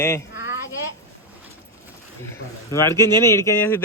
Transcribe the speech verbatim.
నువ్వు అడిగింది ఇడికేం చేసి